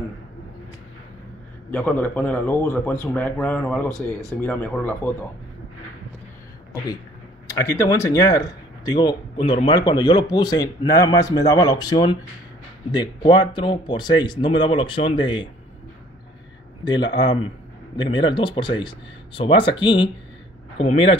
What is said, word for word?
Ya cuando le ponen la luz, le pones un background o algo, se, se mira mejor la foto. Ok, aquí te voy a enseñar. Digo, normal, cuando yo lo puse, nada más me daba la opción de cuatro por seis. No me daba la opción de, de la um, de que me diera el dos por seis. So vas aquí, como mira,